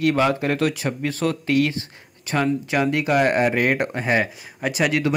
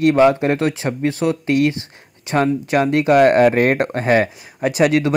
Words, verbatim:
की बात करें तो छब्बीस सौ तीस चांदी का रेट है। अच्छा जी, दुबई